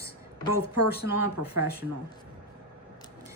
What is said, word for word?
both personal and professional.